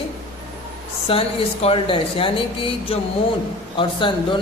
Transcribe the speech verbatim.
sun is called dash, यानी कि जो मून और सन दोनों